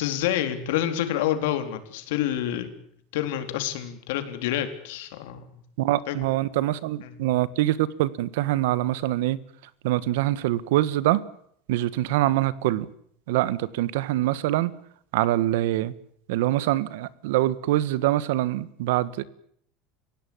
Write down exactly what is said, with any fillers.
ازاي انت لازم تذاكر اول باول، ما ستيل الترم متقسم ثلاث مديولات ف ما ما محتاج. هو انت مثلا مم. لما بتيجي تدخل تمتحن على مثلا ايه، لما بتمتحن في الكويز ده مش بتمتحن على المنهج كله، لا انت بتمتحن مثلا على اللي, اللي هو مثلا لو الكويز ده مثلا بعد